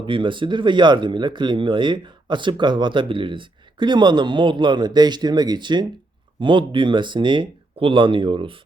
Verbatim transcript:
düğmesidir ve yardımıyla klimayı açıp kapatabiliriz. Klimanın modlarını değiştirmek için mod düğmesini kullanıyoruz.